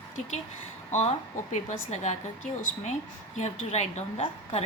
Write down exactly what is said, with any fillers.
ठीक है, और वो पेपर्स लगा करके उसमें you have to write down the correct